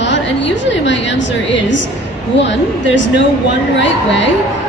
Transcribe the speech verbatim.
And usually my answer is, one, there's no one right way.